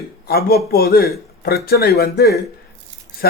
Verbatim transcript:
அவ்வப்போது பிரச்சனை வந்து